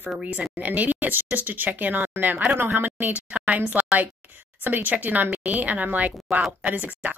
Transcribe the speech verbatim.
for a reason. And maybe it's just to check in on them. I don't know how many times like somebody checked in on me and I'm like, wow, that is exactly